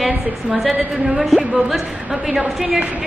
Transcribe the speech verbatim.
and six months. At ito naman si Bubbles, ang pinaka-senior